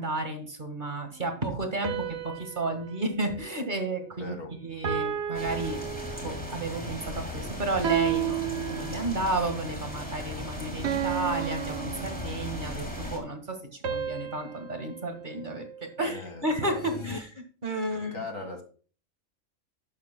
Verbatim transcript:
andare, insomma, si ha poco tempo che pochi soldi e Vero. quindi magari boh, avevo pensato a questo, però lei non, non ne andava, voleva magari rimanere in Italia, andiamo in Sardegna, ho detto, boh, non so se ci conviene tanto andare in Sardegna perché... Eh, sì. Eh, Cara la